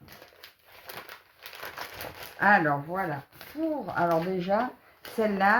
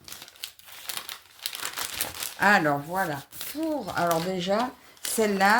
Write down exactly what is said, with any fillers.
Alors, voilà. Pour, alors déjà, celle-là,